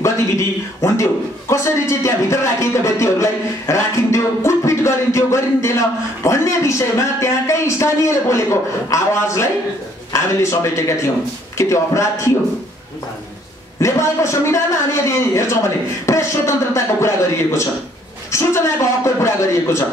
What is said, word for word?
गतिविधि हुन्थ्यो कसरी चाहिँ त्यहाँ भित्र राखिएका व्यक्तिहरूलाई राखिन्थ्यो कुटपिट गरिन्थ्यो गरिन्थेन भन्ने विषयमा त्यहाँकै स्थानीयले बोलेको आवाजलाई हामीले समेटेका थियौं के त्यो अपराध थियो नेपालको संविधानमा हामी यदि हेर्छौं भने प्रेस स्वतन्त्रताको कुरा गरिएको छ सूचनाको हकको कुरा गरिएको छ